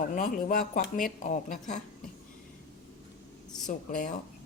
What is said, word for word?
ออกเนาะหรือว่าควักเม็ดออกนะคะสุกแล้ว